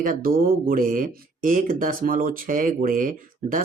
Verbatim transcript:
दो गुणे एक दशमलव छः गुणे दस